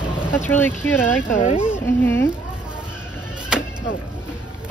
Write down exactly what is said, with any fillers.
That's really cute. I like those. Right? Mm-hmm. Oh.